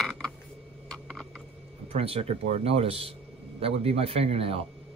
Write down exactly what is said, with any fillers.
a printed circuit board. Notice, that would be my fingernail.